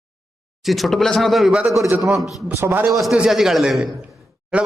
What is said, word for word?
सी छोट पिला संग तुम बद कर सभारे बसते सी आज गाड़ी देवे